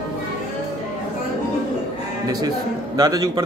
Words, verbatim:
this is दादाजी ऊपर